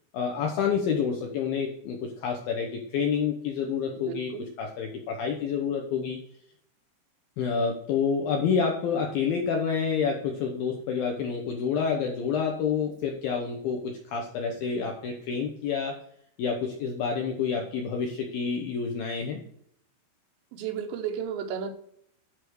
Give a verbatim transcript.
अ, आसानी से जोड़ सकें, उन्हें कुछ ख़ास तरह की ट्रेनिंग की ज़रूरत होगी, बिल्कुल। कुछ ख़ास तरह की पढ़ाई की ज़रूरत होगी। अ, तो अभी आप अकेले कर रहे हैं या कुछ दोस्त परिवार के लोगों को जोड़ा? अगर जोड़ा तो फिर क्या उनको कुछ ख़ास तरह से आपने ट्रेन किया या कुछ इस बारे में कोई आपकी भविष्य की योजनाएँ हैं? जी, बिल्कुल देखिए मैं बताना